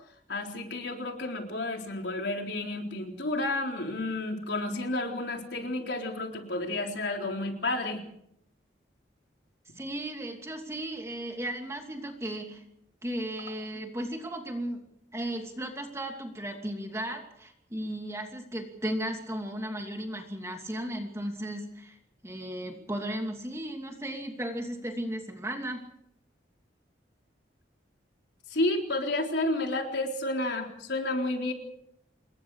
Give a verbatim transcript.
así que yo creo que me puedo desenvolver bien en pintura. Mm, conociendo algunas técnicas, yo creo que podría ser algo muy padre. Sí, de hecho sí, eh, y además siento que, que, pues sí, como que mm, eh, explotas toda tu creatividad y haces que tengas como una mayor imaginación, entonces eh, podremos, sí, no sé, tal vez este fin de semana. Sí, podría ser, me late, suena, suena muy bien.